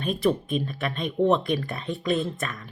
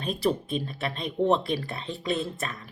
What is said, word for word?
ให้จุกกินกันให้อ้วกกินกันให้เกลี้ยงจาน